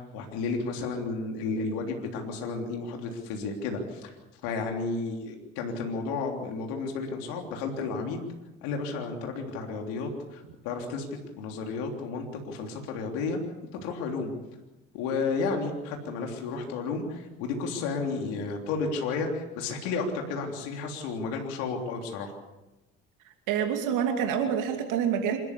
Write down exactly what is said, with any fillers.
واحل لك مثلا ال- الواجب بتاع مثلا ايه محاضره الفيزياء كده. فيعني كانت الموضوع الموضوع بالنسبه لي كان صعب. دخلت للعميد، قال لي يا باشا انت راجل بتاع رياضيات، بتعرف تثبت ونظريات ومنطق وفلسفه رياضيه، انت تروح علوم. ويعني خدت ملفي ورحت علوم. ودي قصه يعني آه، طالت شويه. بس احكي لي اكتر كده عن الصيني، حاسه مجال مشوق قوي بصراحه. آه، بص، هو انا كان اول ما دخلت قناه المجال